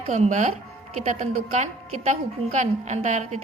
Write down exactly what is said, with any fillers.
gambar, kita tentukan, kita hubungkan antara titik